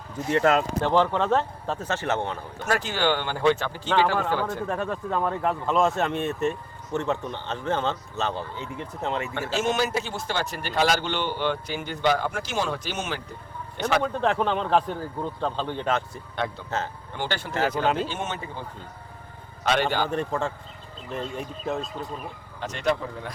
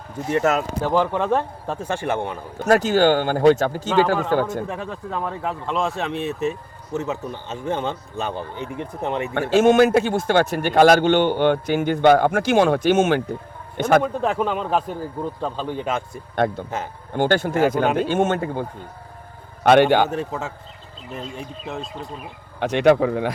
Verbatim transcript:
যদি এটা ব্যবহার করা যায় তাতে চাষি লাভবান হবে। আপনার কি মানে হয়েছে, আপনি কি এটা বুঝতে পারছেন? দেখা যাচ্ছে যে আমার এই গাছ ভালো আছে, আমি এতে পরিবর্তন আসবে, আমার লাভ হবে। এই দিকের সাথে আমার এই দিকে এই মুভমেন্টটা কি বুঝতে পারছেন যে কালারগুলো চেঞ্জেস, বা আপনার কি মনে হচ্ছে এই মুভমেন্টে? এই মুভমেন্টে তো এখন আমার গাছের গ্রোথটা ভালোই যেটা আসছে একদম। হ্যাঁ, আমি ওটাই শুনতে যাচ্ছিলাম, এই মুভমেন্টে কি বলছি। আর এই আমাদের এই প্রোডাক্ট এই দিকটাও স্প্রে করব। আচ্ছা, এটাও করবে না?